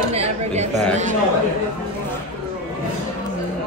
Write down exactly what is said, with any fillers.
Never In fact,